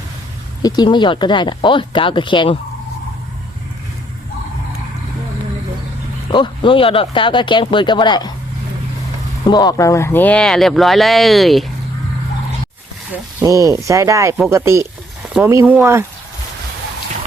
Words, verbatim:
ที่จริงไม่หยอดก็ได้นะโอ้ยกาวกระแข็งโอ้ลุงหยอดดอกกาวกระแข็งเปิดก็ไม่ได้บอกแล้วนะเนี่ยเรียบร้อยเลยนี่ใช้ได้ปกติโมมีหัว